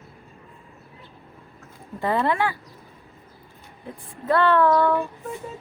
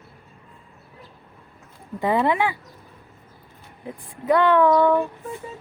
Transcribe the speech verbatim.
Tara na. Let's go!